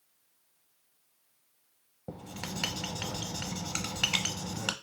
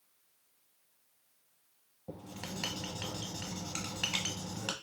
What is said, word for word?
(no speech)